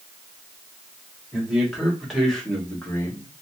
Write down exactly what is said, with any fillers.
In the interpretation of the dream,